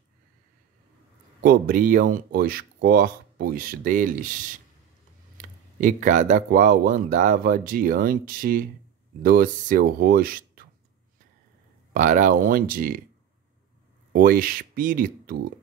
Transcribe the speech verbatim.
cobriam os corpos deles, e cada qual andava diante do seu rosto, para onde o Espírito